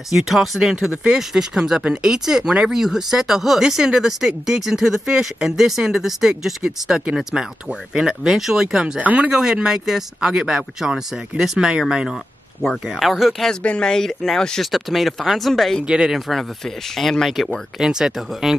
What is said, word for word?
You toss it into the fish, fish comes up and eats it. Whenever you set the hook, this end of the stick digs into the fish, and this end of the stick just gets stuck in its mouth to where it eventually comes out. I'm gonna go ahead and make this. I'll get back with y'all in a second. This may or may not work out. Our hook has been made. Now it's just up to me to find some bait and get it in front of a fish and make it work and set the hook and